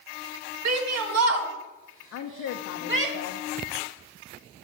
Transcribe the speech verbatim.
Leave me alone! I'm sure it's not